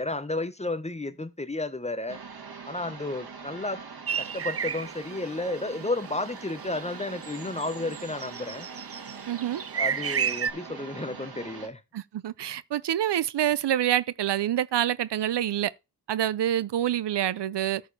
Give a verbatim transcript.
ஏன்னா அந்த வயசுல வந்து எதுவும் தெரியாது வேற. ஆனா அந்த நல்லா கஷ்டப்பட்டதும் சரி, இல்ல ஏதோ ஏதோ ஒரு பாதிச்சிருக்கு. அதனால தான் எனக்கு இன்னும் ஞாபகம் இருக்குன்னு நான் நம்புறேன். ம்ஹ்ம். அது எப்படி சொல்றதுன்னு எனக்கும் தெரியல. இப்போ சின்ன வயசுல சில விளையாட்டுக்கள் அது இந்த காலகட்டங்கள்ல இல்ல. அதாவது கோலி விளையாடுறது,